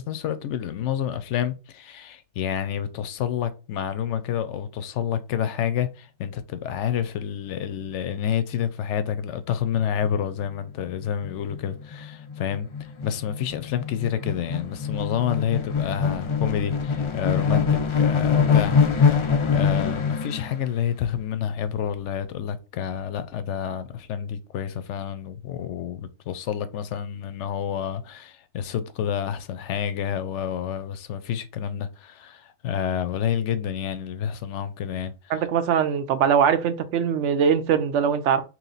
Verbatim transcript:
في نفس الوقت بال- معظم الافلام يعني بتوصل لك معلومة كده، او بتوصل لك كده حاجة انت تبقى عارف ال... ال... ان هي تفيدك في حياتك، او تاخد منها عبرة زي ما انت زي ما بيقولوا كده. فاهم؟ بس ما فيش افلام كتيرة كده يعني، بس معظمها اللي هي تبقى كوميدي، آه رومانتك، آه بتاع آه مفيش حاجة اللي هي تاخد منها عبرة، اللي هي تقول لك آه لا ده الأفلام دي كويسة فعلا، وبتوصل لك مثلا إن هو الصدق ده أحسن حاجة، و... و... بس مفيش الكلام ده. آه قليل جدا يعني اللي بيحصل معاهم كده يعني. عندك مثلا، طب لو عارف انت فيلم ذا انترن ده، لو انت عارف.